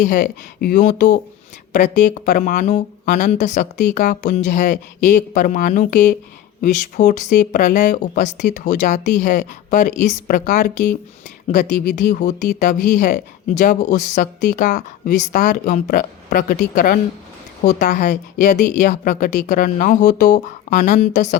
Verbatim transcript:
है। यूँ तो प्रत्येक परमाणु अनंत शक्ति का पुंज है। एक परमाणु के विस्फोट से प्रलय उपस्थित हो जाती है, पर इस प्रकार की गतिविधि होती तभी है जब उस शक्ति का विस्तार एवं प्रकटीकरण होता है। यदि यह प्रकटीकरण न हो तो अनंत